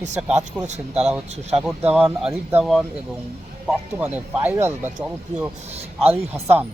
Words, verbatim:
আর্টিস্টরা কাজ করেছেন তারা হচ্ছে সাগর দেওয়ান, আরিফ দেওয়ান এবং বর্তমানে ভাইরাল বা জনপ্রিয় আলী হাসান।